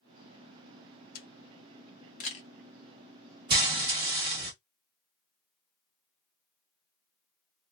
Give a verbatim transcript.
(no speech)